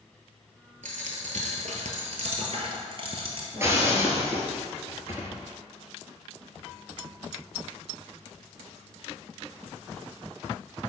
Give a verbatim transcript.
(no speech)